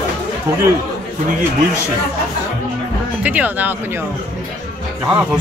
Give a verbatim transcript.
독일 분위기 물씬. 드디어 나왔군요. 하나 더